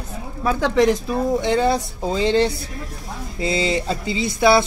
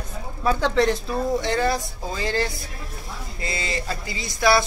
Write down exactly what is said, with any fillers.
Marta Pérez, ¿tú eras o eres eh, activista